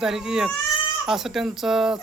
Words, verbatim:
झाली की एक असं त्यांचं